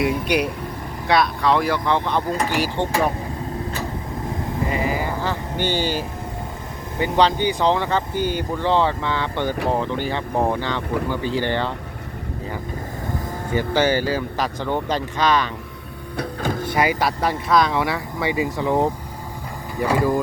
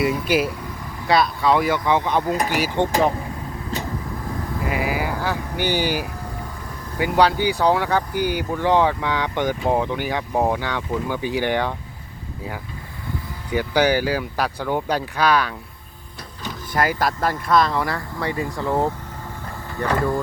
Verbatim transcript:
ยืนเกะกะเขาเดี๋ยวเขาก็เอาบุ้งกีทุบหรอกแหมอ่ะนี่เป็นวันที่สองนะครับที่บุญรอดมาเปิดบ่อตรงนี้ครับบ่อหน้าฝนเมื่อปีที่แล้วนี่ครับเสียเต้ยเริ่มตัดสโลปด้านข้างใช้ตัดด้านข้างเอานะไม่ดึงสโลปอย่าไปดู